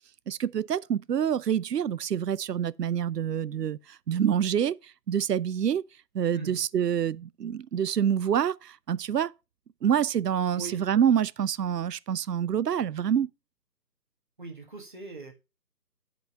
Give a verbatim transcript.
Est-ce que peut-être on peut réduire donc c'est vrai sur notre manière de de de manger, de s'habiller, heu, de Mmh. se mmh, de se mouvoir, hein, tu vois? Moi, c'est dans c'est Oui. vraiment moi je pense en je pense en global, vraiment. Oui, du coup, c'est